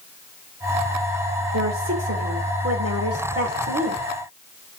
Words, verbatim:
There are six of you. What matters, that's me.